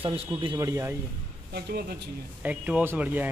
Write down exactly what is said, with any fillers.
सब स्कूटी से बढ़िया है ये। एक्टिवा तो अच्छी है, एक्टिवा से बढ़िया है।